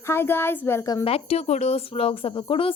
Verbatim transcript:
Hi guys, welcome back to Kudus vlogs. അപ്പോൾ Kudus